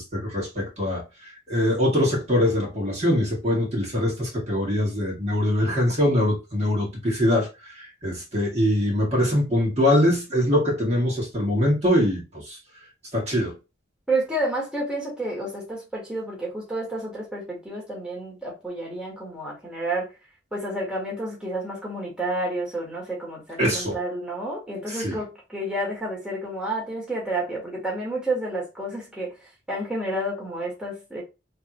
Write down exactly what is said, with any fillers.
respecto a eh, otros sectores de la población, y se pueden utilizar estas categorías de neurodivergencia o neuro, neurotipicidad, este, y me parecen puntuales, es lo que tenemos hasta el momento y pues está chido. Pero es que además yo pienso que, o sea, está súper chido porque justo estas otras perspectivas también apoyarían como a generar pues acercamientos quizás más comunitarios o no sé, como salud mental, ¿no? Y entonces sí. como que ya deja de ser como, ah, tienes que ir a terapia, porque también muchas de las cosas que han generado como estas, eh,